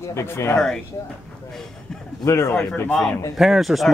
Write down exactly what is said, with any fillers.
Big fan. All right. Literally a big fan. Parents are smart.